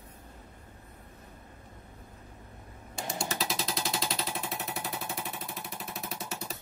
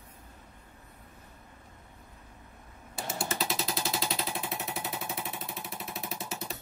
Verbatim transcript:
(no speech)